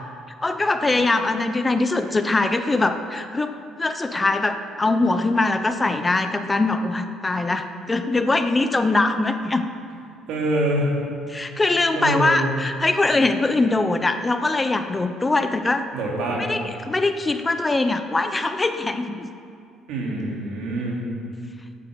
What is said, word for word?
อ้นก็แบบพยายามอันนั้นในที่สุดสุดท้ายก็คือแบบเพื่อเพื่อสุดท้ายแบบเอาหัวขึ้นมาแล้วก็ใส่ได้กัปตันบอกว่าตายละเกิดนึกว่าอีนี่จมน้ำอะไรเงี้ยเออคือลืมไปว่าเฮ้ยคนอื่นเห็นคนอื่นโดดอ่ะเราก็เลยอยากโดดด้วยแต่ก็โดดบ้างไม่ได้ไม่ได้คิดว่าตัวเองอ่ะว่ายน้ำไม่แข็งอืม